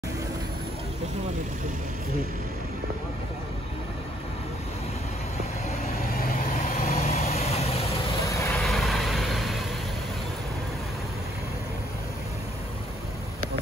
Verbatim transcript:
(no speech)